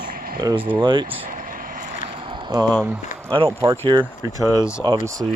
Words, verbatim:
There's the lights. Um, I don't park here because obviously